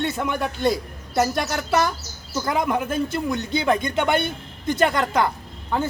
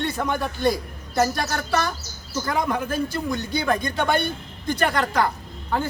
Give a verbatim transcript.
समाजातले त्यांच्याकरता तुकाराम महाराजांची मुलगी भागीरथबाई तिच्याकरता आणि